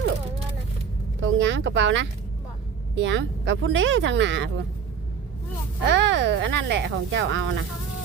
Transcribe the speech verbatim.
ลูกถุงยังกระเป๋านะยังกับพุ่นเด้ทางหน้าพุ่นเอออันนั้นแหละของเจ้าเอานะ